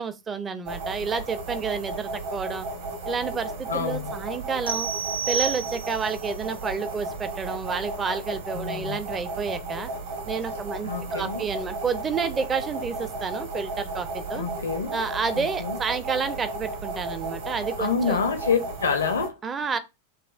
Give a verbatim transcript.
వస్తోందనమాట. ఇలా చెప్పాను కదా! నిద్ర తక్కువడం. ఇలాంటి పరిస్థితుల్లో అవును. సాయంకాలం పిల్లలొచ్చాక వాళ్ళకేదైనా పళ్ళు కోసి పెట్టడం, వాళ్ళకి పాలు కలిపివ్వడం ఇలాంటివి అయిపోయాక, నేనొక మంచి ఓకే. కాఫీ అనమాట పొద్దున్నే డికాషన్ తీసేస్తాను ఫిల్టర్ కాఫీతో. ఓకే. ఆహ్, అదే ఓకే. సాయంకాలానికి అట్టిపెట్టుకుంటాననమాట. అది కొంచెం అవునా! చేయొచ్చా అలా? ఆ!